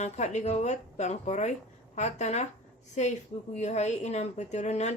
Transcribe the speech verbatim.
ka dhigo wad baan qoray haddana safe buu ku yahay inaan bedelo